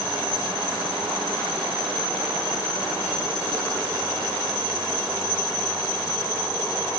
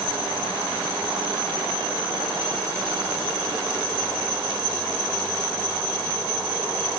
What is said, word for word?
(no speech)